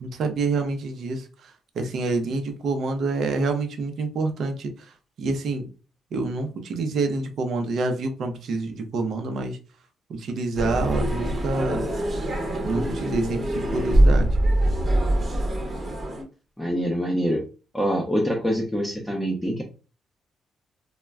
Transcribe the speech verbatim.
Não sabia realmente disso. Assim, a linha de comando é realmente muito importante. E assim, eu nunca utilizei a linha de comando. Já vi o prompt de de comando, mas utilizar eu nunca, nunca utilizei, sempre tive curiosidade. Maneiro, maneiro. Ó, outra coisa que você também tem que